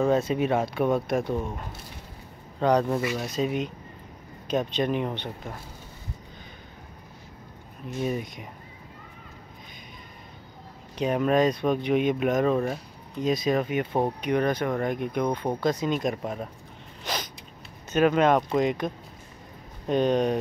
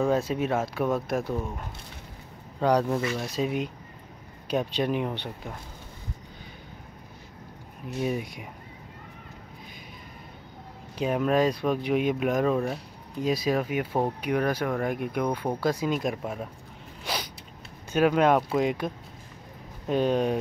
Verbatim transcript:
वैसे भी रात का वक्त है तो रात में तो वैसे भी कैप्चर नहीं हो सकता। ये देखें कैमरा इस वक्त जो ये ब्लर हो रहा है ये सिर्फ ये फोक की वजह से हो रहा है, क्योंकि वो फोकस ही नहीं कर पा रहा। सिर्फ मैं आपको एक